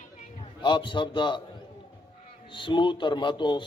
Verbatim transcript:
ਆਪ ਸਭ ਦਾ ਸਮੂਹ ਧਰਮਾਂ ਤੋਂ